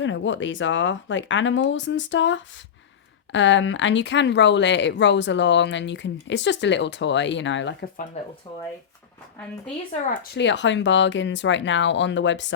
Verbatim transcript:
I don't know what these are, like animals and stuff. Um, and you can roll it, it rolls along, and you can, it's just a little toy, you know, like a fun little toy. And these are actually at Home Bargains right now on the website.